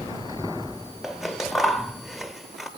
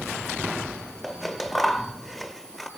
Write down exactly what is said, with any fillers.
(no speech)